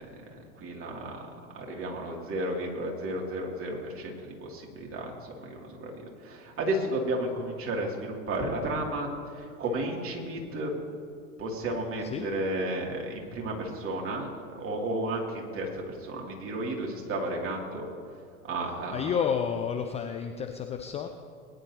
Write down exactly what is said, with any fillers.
eh, qui la, arriviamo allo zero virgola zero zero zero per cento di possibilità, insomma, che uno sopravviva. Adesso dobbiamo incominciare a sviluppare la trama. Come incipit possiamo mettere in prima persona o, o anche in terza persona. Quindi Hirohito si stava recando a, a... Io lo farei in terza persona.